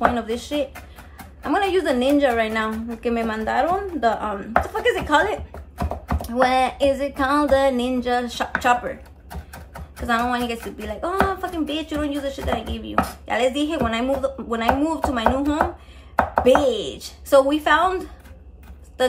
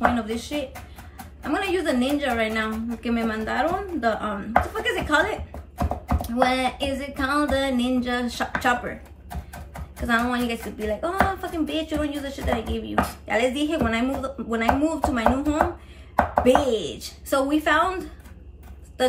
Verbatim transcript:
point of this shit. I'm gonna use the Ninja right now. Que me mandaron the um. What the fuck is it called? It? What is it called? The Ninja chopper. Cause I don't want you guys to be like, oh fucking bitch, you don't use the shit that I gave you. Ya les dije when I moved when I moved to my new home, bitch. So we found